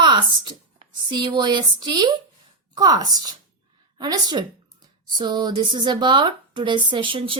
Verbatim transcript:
cost. C O S T, cost. Understood? So this is about today's session.